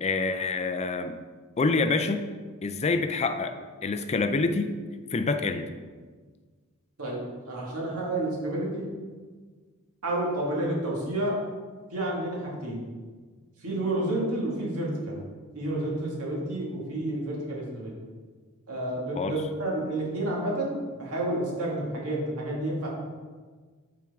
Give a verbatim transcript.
آه، قول لي يا باشا، ازاي بتحقق السكالابيليتي في الباك اند؟ طيب، عشان احقق الاسكابيليتي او قابليه للتوسيع، في عندنا حاجتين: في الهوريزونتال وفي الفيرتيكال. في هوريزونتال اسكابيليتي وفي فيرتيكال اسكابيليتي. آه ب- خالص. بمعنى الاثنين عامه بحاول استخدم حاجات الحاجات دي ينفع